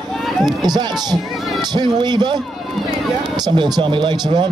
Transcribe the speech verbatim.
Is that Two Weaver? Somebody will tell me later on.